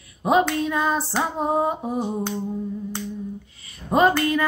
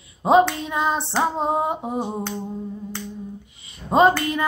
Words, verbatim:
Obina samo, Obina